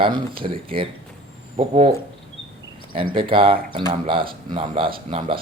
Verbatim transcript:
kan sedikit pupuk N P K enam belas enam belas enam belas